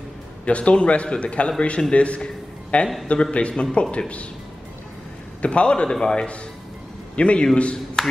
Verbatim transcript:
your stone rests with the calibration disc and the replacement probe tips. To power the device, you may use